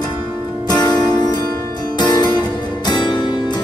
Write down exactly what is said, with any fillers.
(no speech)